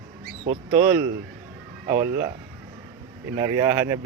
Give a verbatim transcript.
Putol. Ah, wala. Inaryahan niya.